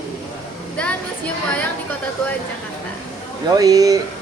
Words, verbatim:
dan Museum Wayang di Kota Tua, Jakarta. Yoi.